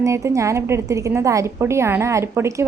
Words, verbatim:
നേരത്തെ ഞാനിവിടെ എടുത്തിരിക്കുന്നത് അരിപ്പൊടിയാണ്. അരിപ്പൊടിക്ക്